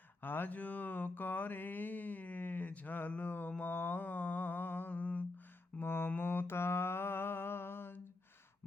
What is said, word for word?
আজও করে ঝলমল মমতাজ